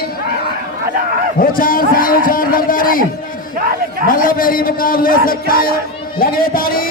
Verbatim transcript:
वो चार साल चार बंदारी मतलब मेरी मुकाबले सकता है लगे तारी।